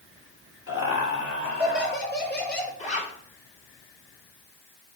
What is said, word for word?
(no speech)